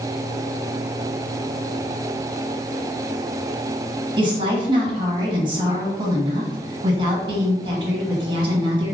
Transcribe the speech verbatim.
Is life not hard and sorrowful enough without being fettered with yet another